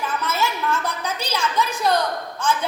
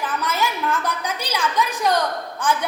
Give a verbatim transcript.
रामायण महाभारतातील आदर्श आज